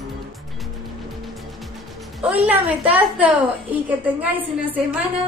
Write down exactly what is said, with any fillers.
Un lametazo y que tengáis una semana